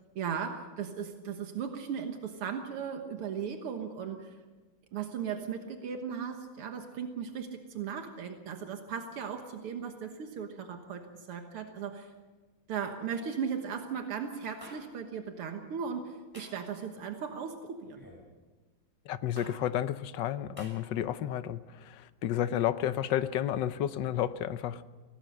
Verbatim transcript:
Ja, das ist das ist wirklich 'ne interessante Überlegung und was du mir jetzt mitgegeben hast, ja, das bringt mich richtig zum Nachdenken. Also, das passt ja auch zu dem, was der Physiotherapeut gesagt hat. Also, da möchte ich mich jetzt erst mal ganz herzlich bei dir bedanken und ich werde das jetzt einfach ausprobieren. Ich habe mich sehr gefreut. Danke fürs Teilen, ähm, und für die Offenheit und wie gesagt, erlaube dir einfach stell dich gerne mal an den Fluss und erlaube dir einfach